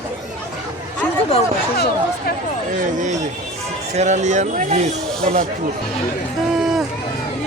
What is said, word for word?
সেরালিয়ান bridge, Kolhapur.